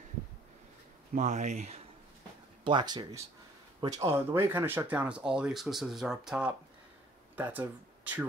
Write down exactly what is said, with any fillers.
my Black Series, which, oh, the way it kind of shut down is all the exclusives are up top. That's a true